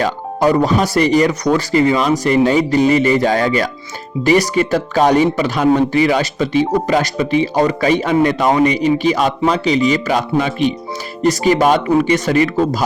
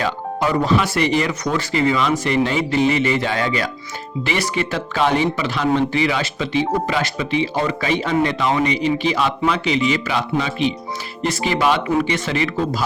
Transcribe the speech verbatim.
और वहां से एयरफोर्स के विमान से नई दिल्ली ले जाया गया। देश के तत्कालीन प्रधानमंत्री, राष्ट्रपति, उपराष्ट्रपति और कई अन्य नेताओं ने इनकी आत्मा के लिए प्रार्थना की। इसके बाद उनके शरीर को